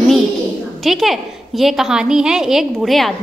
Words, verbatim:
मी की। ठीक है, ये कहानी है एक बूढ़े आदमी